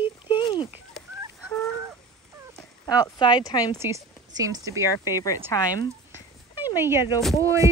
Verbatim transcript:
do you think? Huh? Outside time seems to be our favorite time. Hi, my yellow boy.